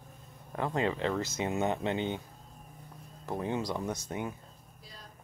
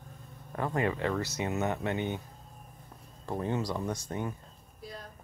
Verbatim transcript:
I don't think I've ever seen that many blooms on this thing.